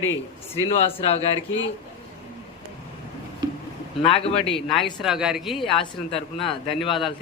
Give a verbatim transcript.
శ్రీనివాసరావు గారికి, నాగబడి నాగేశ్వరరావు గారికి ఆశ్రమం తరఫున ధన్యవాదాలు.